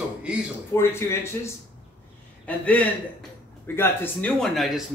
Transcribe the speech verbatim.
Easily. forty-two inches. And then we got this new one I just